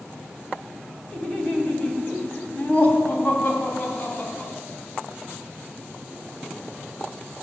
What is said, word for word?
(no speech)